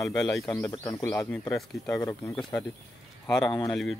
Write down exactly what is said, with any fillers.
bell icon दे button को लाजमी press किया करो क्योंकि सारी हर आने वाली वीडियो